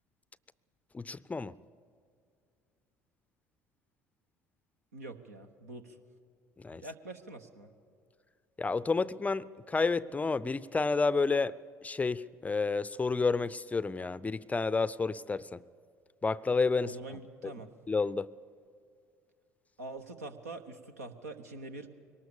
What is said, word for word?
Uçurtma mı? Yok ya. Bulut. Neyse. Yaklaştın aslında. Ya otomatikman kaybettim ama bir iki tane daha böyle şey e, soru görmek istiyorum ya. Bir iki tane daha sor istersen. Baklavayı ben O zaman ısmarladım. tamam. Belli oldu. Altı tahta, üstü tahta, içinde bir